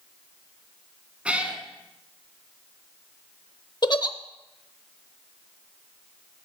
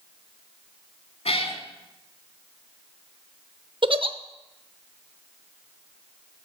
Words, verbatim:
(no speech)